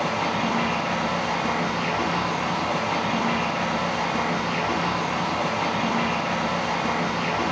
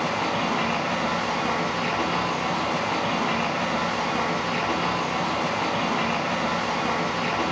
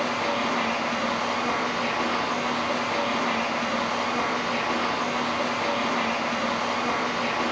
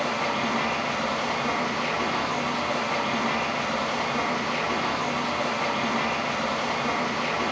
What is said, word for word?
(no speech)